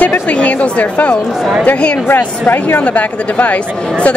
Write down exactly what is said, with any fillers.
typically handles their phone, their hand rests right here on the back of the device, so